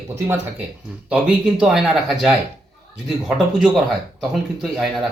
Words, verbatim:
প্রতিমা থাকে তবেই কিন্তু আয়না রাখা যায়। যদি ঘট পুজো করা হয় তখন কিন্তু এই আয়না